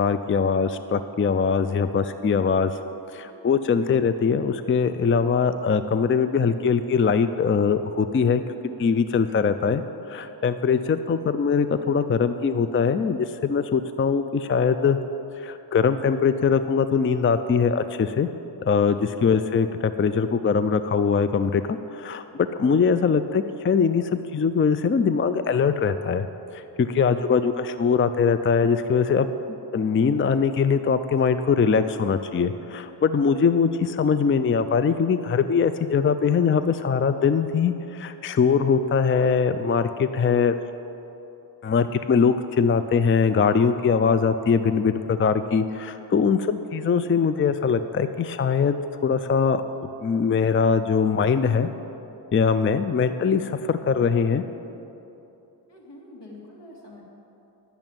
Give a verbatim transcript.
Car की आवाज़, truck की आवाज़ या बस की आवाज़, वो चलते रहती है। उसके अलावा अ, कमरे में भी हल्की-हल्की लाइट अ, होती है क्योंकि टीवी चलता रहता है। टेम्परेचर तो कमरे का थोड़ा गर्म ही होता है, जिससे मैं सोचता हूँ कि शायद गर्म टेम्परेचर रखूँगा तो नींद आती है अच्छे से, अ, जिसकी वज़ह से टेम्परेचर को गर्म रखा हुआ है कमरे का। बट मुझे ऐसा लगता है कि शायद इन्हीं सब चीज़ों की वज़ह से ना दिमाग अलर्ट रहता है, क्योंकि आजू-बाजू का शोर आते रहता है, जिसकी वज़ह से अब नींद आने के लिए तो आपके माइंड को रिलैक्स होना चाहिए। बट मुझे वो चीज़ समझ में नहीं आ पा रही, क्योंकि घर भी ऐसी जगह पे है जहाँ पे सारा दिन ही शोर होता है, मार्केट है, मार्केट में लोग चिल्लाते हैं, गाड़ियों की आवाज़ आती है भिन्न-भिन्न प्रकार की। तो उन सब चीज़ों से मुझे ऐसा लगता है कि शायद थोड़ा-सा मेरा जो माइंड है या मैं मेंटली सफ़र कर रहे हैं। हुँ, हुँ, बिल्कुल मैं समझ